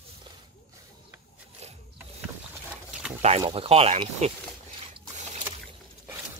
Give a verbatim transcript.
Tài một phải khó làm.